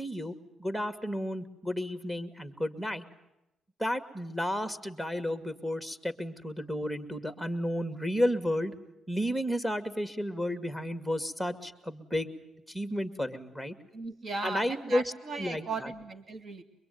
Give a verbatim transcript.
see you, good afternoon, good evening, and good night. That last dialogue before stepping through the door into the unknown real world, leaving his artificial world behind, was such a big achievement for him, right? And Yeah, I and that's why personally I like call that. it mental relief.